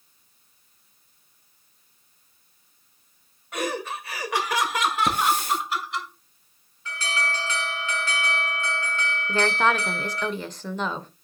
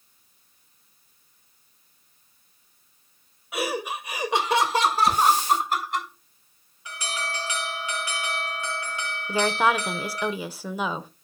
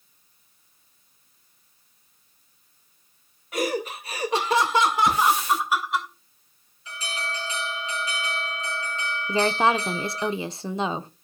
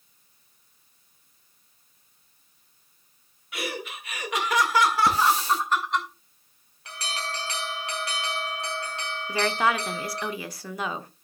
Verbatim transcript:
The very thought of them is odious and low.